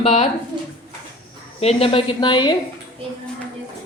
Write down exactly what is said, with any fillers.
बार page number कितना है ये?